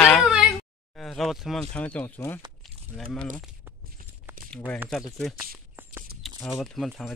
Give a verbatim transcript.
Robot teman thang itu langsung, lain mana? Gue yang satu tu, robot teman thang.